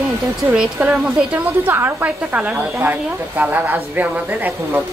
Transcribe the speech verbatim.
এটা হচ্ছে রেড কালারের মধ্যে, এটার মধ্যে তো আরো কয়েকটা কালার হবে, তাই না? কালার আসবে আমাদের এখন।